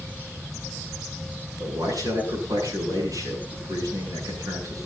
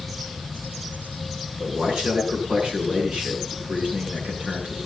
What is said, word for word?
But why should I perplex your ladyship with reasoning that can turn to